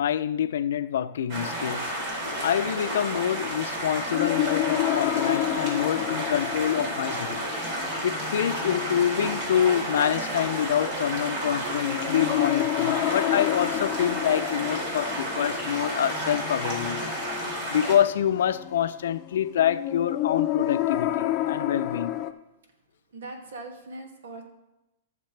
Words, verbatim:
my independent working skills. I will become more responsible, more organized, and more in control of my time. It feels improving to manage time without someone constantly monitoring. But I also feel like most work requires more uh, self-awareness because you must constantly track your own productivity and well-being. That selfness or